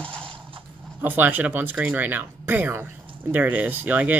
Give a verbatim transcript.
I'll flash it up on screen right now. Bam! There it is. You like it?